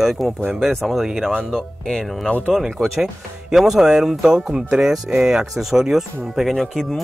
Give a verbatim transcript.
Hoy, como pueden ver, estamos aquí grabando en un auto, en el coche, y vamos a ver un top con tres eh, accesorios, un pequeño kit